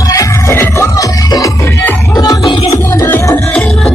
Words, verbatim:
(no speech)